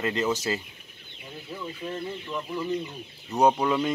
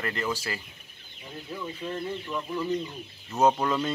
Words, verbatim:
D O C? Dari D O C ini dua puluh minggu. dua puluh minggu.